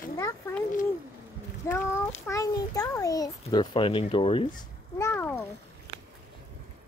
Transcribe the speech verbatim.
They're finding, they're finding Dories. They're finding Dories? No.